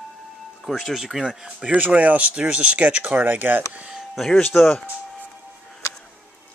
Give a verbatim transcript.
Of course, there's the green line. But here's what else. Here's the sketch card I got. Now here's the